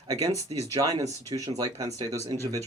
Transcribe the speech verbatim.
against these giant institutions like Penn State, those individual